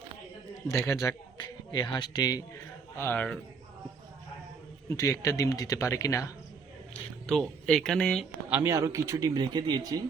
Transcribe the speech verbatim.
দেখা যাক এই হাঁসটি আর দু একটা ডিম দিতে পারে কিনা। তো এখানে আমি আরও কিছু ডিম রেখে দিয়েছি,